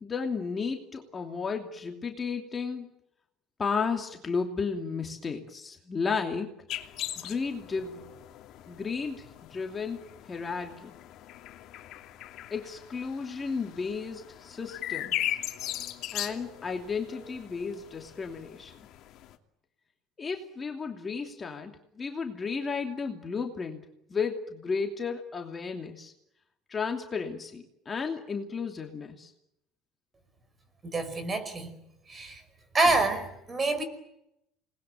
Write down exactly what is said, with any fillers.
The need to avoid repeating past global mistakes like greed greed driven hierarchy, exclusion based systems, and identity based discrimination. If we would restart, we would rewrite the blueprint with greater awareness, transparency, and inclusiveness. Definitely. And maybe